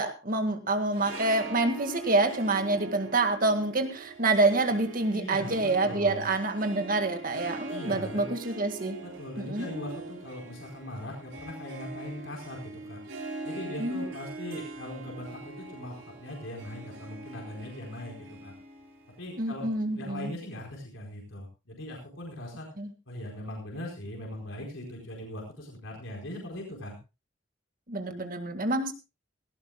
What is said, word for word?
Mem eee, memakai main fisik ya, cuma hanya dibentak atau mungkin nadanya lebih tinggi Iya, aja ya, betul. biar anak mendengar ya, Kak, ya. Mmm, Iya, ba bagus juga sih. betul. Dan juga Mhm. di warkop tuh kalau misalkan marah nggak pernah kayak ngatain kasar gitu, Kak. Jadi dia tuh Mmm. pasti kalau ngebentak itu cuma oktaknya aja yang naik atau mungkin nadanya aja yang naik gitu, Kak. Tapi kalau Mhm yang lainnya mhm. sih nggak ada sih, Kak, gitu. Jadi aku pun ngerasa, Oke. oh iya memang bener sih, memang baik sih tujuan yang di warkop itu sebenarnya. Jadi seperti itu, Kak. Bener bener bener. Memang s